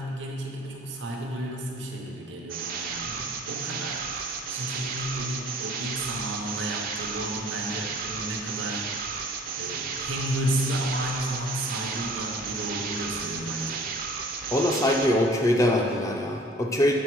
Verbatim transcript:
Yani geri çekip çok saygı duyulması bir şey gibi geliyor. O kadar. Çünkü o ilk zamanında yaptığı onun bence ne kadar e, hem hırslı ama aynı zamanda saygılı da biri olduğunu gösteriyor bence. O da saygıyı o köyde verdiler ya. O köy